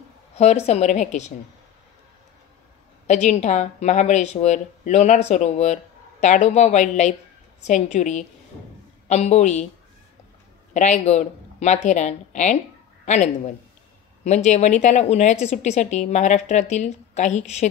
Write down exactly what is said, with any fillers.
Her summer vacation. Ajanta, Mahabaleshwar, Lonar Sarovar, Tadoba wild life सँच्युरी, अंबोळी, Raigad, Matheran and Anandwan. म्हणजे वनिताला उन्हाळ्याच्या सुट्टीसाठी महाराष्ट्रातील काही क्षेत्र